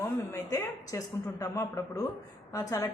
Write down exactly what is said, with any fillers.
మేమైతే చేసుకుంటుంటాము అప్పుడప్పుడు. చాలా